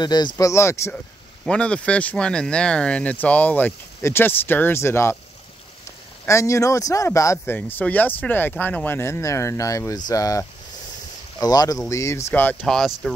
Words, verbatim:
it is. But look, one of the fish went in there and it's all like, it just stirs it up. And you know, it's not a bad thing. So yesterday I kind of went in there and I was, uh, a lot of the leaves got tossed around.